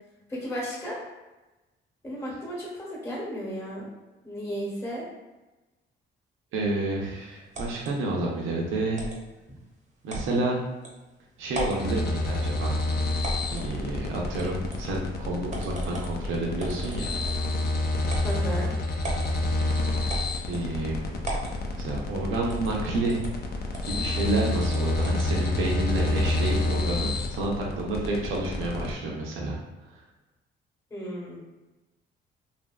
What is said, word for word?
Peki başka? Benim aklıma çok fazla gelmiyor ya. Niyeyse. Ee, Başka ne olabilirdi? Mesela şey olabilir mi acaba? Ee, atıyorum sen kolunu uzaktan kontrol edebiliyorsun ya. Hı hı. Ee, Mesela organ nakli gibi şeyler nasıl olur? Hani senin beyninle eşleyip organın sana taktığında direkt çalışmaya başlıyor mesela. Hmm.